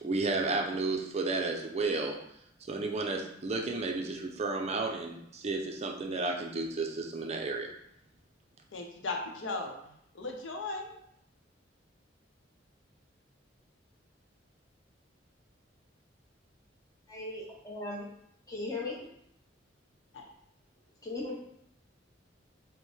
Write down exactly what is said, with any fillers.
we have avenues for that as well. So anyone that's looking, maybe just refer them out and see if it's something that I can do to assist them in that area. Thank you, Doctor Joe. LaJoy. I am, can you hear me? Can you hear me?